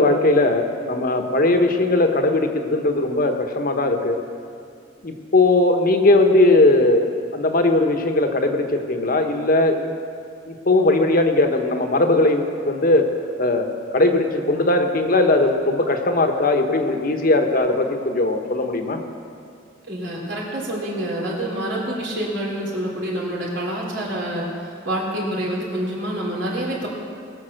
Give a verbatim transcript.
வாழ்க்கையில் நம்ம பழைய விஷயங்களை கடைபிடிக்கிறதுன்றது ரொம்ப கஷ்டமாக தான் இருக்குது. இப்போது நீங்கள் வந்து அந்த மாதிரி ஒரு விஷயங்களை கடைபிடிச்சிருக்கீங்களா, இல்லை இப்போவும் வழி வழியாக நீங்கள் அந்த நம்ம மரபுகளை வந்து கடைபிடிச்சு கொண்டு தான் இருக்கீங்களா, இல்லை அது ரொம்ப கஷ்டமாக இருக்கா, எப்படி உங்களுக்கு ஈஸியாக இருக்கா, அதை பற்றி கொஞ்சம் சொல்ல முடியுமா? இல்லை, கரெக்டாக சொன்னீங்க. அதாவது மரபு விஷயங்கள்னு சொல்லக்கூடிய நம்மளோட கலாச்சார வாழ்க்கை முறை வந்து கொஞ்சமாக நம்ம நிறையவே